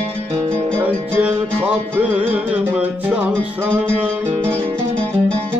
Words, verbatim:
Ecel kapımı çalsan